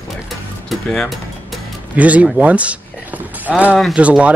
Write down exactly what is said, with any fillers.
like two P M You just eat once? Um, There's a lot of